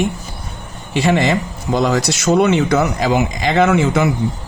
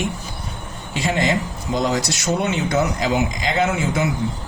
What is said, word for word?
এখানে বলা হয়েছে ষোলো নিউটন এবং এগারো নিউটন